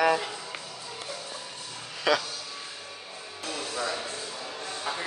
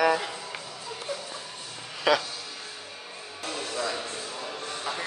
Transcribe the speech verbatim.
Uh.